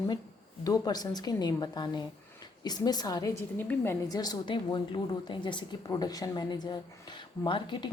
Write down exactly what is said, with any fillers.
में दो पर्सन्स के नेम बताने हैं। इसमें सारे जितने भी मैनेजर्स होते हैं वो इंक्लूड होते हैं, जैसे कि प्रोडक्शन मैनेजर, मार्केटिंग